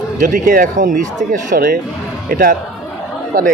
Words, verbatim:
যদি কেউ এখন নিচ থেকে সরে এটা